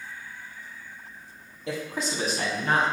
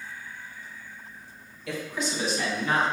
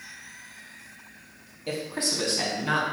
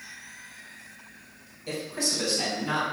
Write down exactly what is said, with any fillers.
If Chrysippus had not